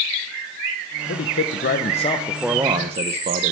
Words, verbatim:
"He'll be fit to drive himself before long," said his father.